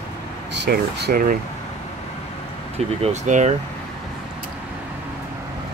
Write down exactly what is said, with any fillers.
etc, et cetera. T V goes there.